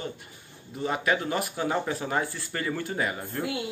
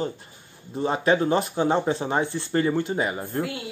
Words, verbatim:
do, até do nosso canal personagem se espelha muito nela, viu? Sim.